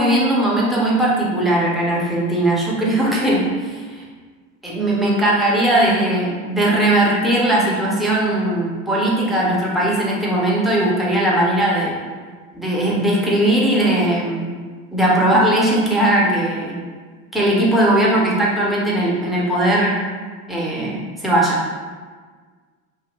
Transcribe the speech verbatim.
viviendo un momento muy particular acá en Argentina. Yo creo que me, me encargaría de, de revertir la situación política de nuestro país en este momento y buscaría la manera de, de, de escribir y de, de aprobar leyes que hagan que, que el equipo de gobierno que está actualmente en el, en el poder eh, se vaya.